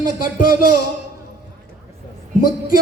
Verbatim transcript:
ಕಟ್ಟೋದು ಮುಖ್ಯ.